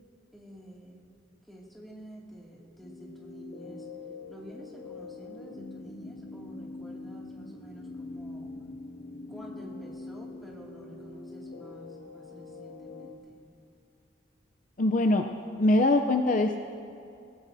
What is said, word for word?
eh, que esto viene de- desde tu niñez. ¿Lo vienes reconociendo desde tu niñez o recuerdas más o menos como cuando empezó, pero lo reconoces más, más recientemente? Bueno, me he dado cuenta de